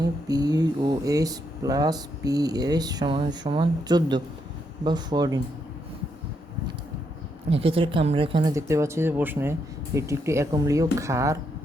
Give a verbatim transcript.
POS plus PS সমান সমান চোদ্দো বা ফোরটিন। এক্ষেত্রে আমরা এখানে দেখতে পাচ্ছি যে প্রশ্নে এটি একটি একমলীয় ক্ষার